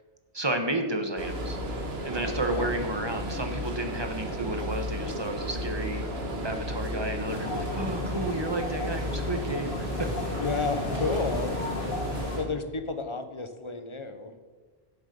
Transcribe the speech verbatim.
So I made those items, and then I started wearing them around. Some people didn't have any clue what it was. They just thought it was a scary Avatar guy, and other people were like, oh, cool, you're like that guy from Squid Game. Well, cool. So there's people that obviously knew.